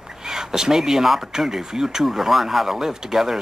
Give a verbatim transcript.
This may be an opportunity for you two to learn how to live together